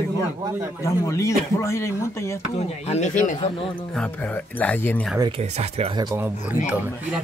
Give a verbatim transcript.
Ya molido, por ahí hay montaña. A mí sí me sobra. No, pero la Jenny, a ver qué desastre va a ser con un burrito.